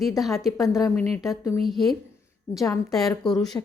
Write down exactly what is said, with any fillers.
अगदी दहा ते पंधरा मिनिटात तुम्ही हे जाम तयार करू शकता.